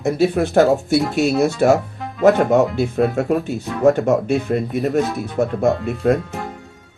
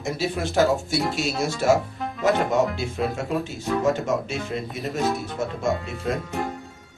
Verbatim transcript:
and different style of thinking and stuff. What about different faculties? What about different universities? What about different